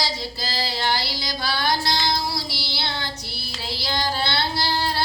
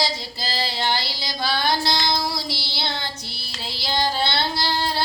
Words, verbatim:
आइल भानौनिया चिरैया